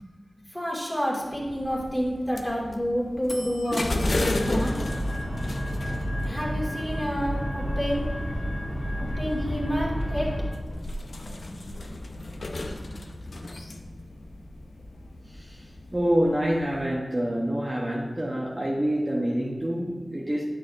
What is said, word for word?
For sure, speaking of things that are good to do after breakfast, have you seen uh, Oppen, Oppenheimer yet? Oh, I haven't. Uh, no, haven't. Uh, I be the meaning too. It is